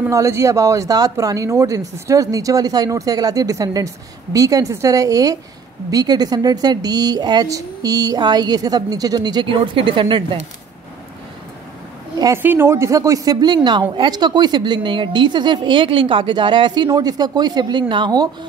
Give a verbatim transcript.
Terminology above अजदाद, पुरानी notes, इंसिस्टर्स। नीचे वाली सारी नोट्स क्या कहलाती है? डिसेंडेंट्स। बी का इंसिस्टर है ए, बी के डिसेंडेंट्स हैं डी, एच, ई, आई, ये इसके सब नीचे जो नीचे की नोट्स के डिसेंडेंट्स हैं। ऐसी नोट जिसका कोई सिबलिंग ना हो, एच का कोई सिबलिंग नहीं है, डी से सिर्फ एक लिंक आके जा रहा है, ऐसी नोट जिसका कोई सिबलिंग ना हो